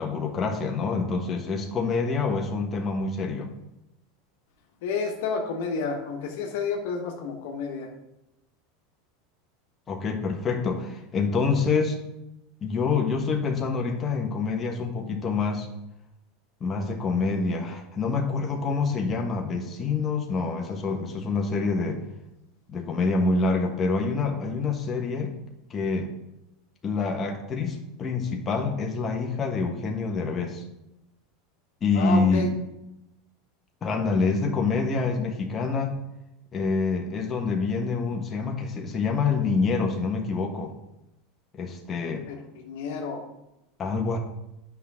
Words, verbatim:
la burocracia, ¿no? Entonces, ¿es comedia o es un tema muy serio? Eh, estaba comedia, aunque sí es serio, pero es más como comedia. Ok, perfecto. Entonces, yo, yo estoy pensando ahorita en comedias un poquito más, más de comedia. No me acuerdo cómo se llama, Vecinos, no, esa es, o- esa es una serie de, de comedia muy larga, pero hay una, hay una serie que la actriz principal es la hija de Eugenio Derbez. Ah, ok. Y ándale, es de comedia, es mexicana, eh, es donde viene un, se llama, que se, se llama El Niñero, si no me equivoco. Este, El Piñero. algo,